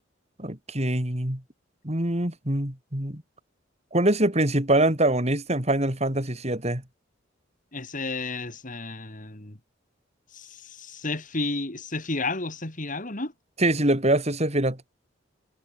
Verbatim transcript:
Ok. Mm, mm, mm. ¿Cuál es el principal antagonista en Final Fantasy siete? Ese es eh, Sefi, Sefi algo, Sefi algo, ¿no? Sí, si le pegaste a Sephiroth.